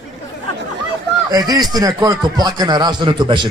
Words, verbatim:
Единственият, който плака на раждането, беше